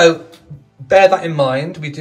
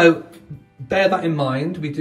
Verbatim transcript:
So bear that in mind. We do